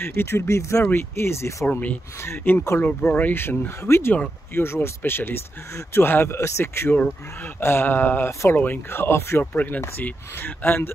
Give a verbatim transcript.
it will be very easy for me, in collaboration with your usual specialist, to have a secure uh, following of your pregnancy and